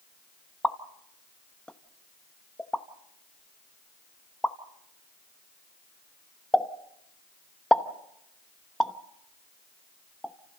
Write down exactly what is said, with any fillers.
(no speech)